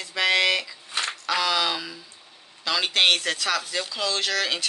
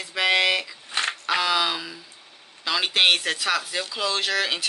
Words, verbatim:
bag. Um, the only thing is the top zip closure and